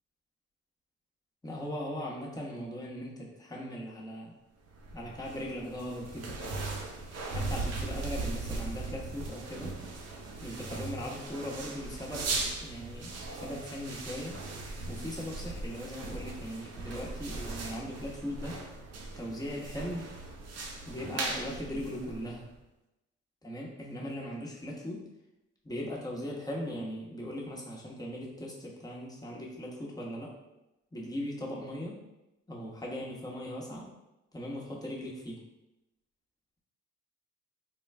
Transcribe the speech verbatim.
لا، هو هو عامة موضوع إن أنت تتحمل على على كعب رجلك ده غلط جدا. حتى عشان كده أغلب الناس اللي عندها فلات فوت أو كده مش بيخلوهم يلعبوا كورة برضه بسبب، يعني سبب ثاني شوية. وفي سبب صحي اللي هو زي ما بقولك، يعني دلوقتي اللي عنده فلات فوت ده توزيع الحمل بيبقى واخد رجله كلها، تمام. انما اللي ما عندوش فلات فوت بيبقى توزيع الحمل، يعني بيقولك مثلا عشان تعملي التيست بتاع ان انت عندك فلات فوت ولا لا، بتجيبي طبق ميه او حاجه يعني فيها ميه واسعه، تمام، وتحطي رجلك فيه.